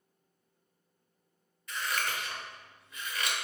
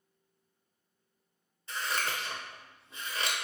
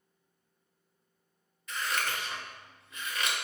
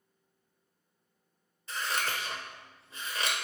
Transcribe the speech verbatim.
(no speech)